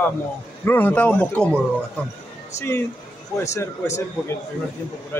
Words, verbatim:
No nos notábamos cómodos, bastante. Sí, puede ser, puede ser, porque el primer tiempo por ahí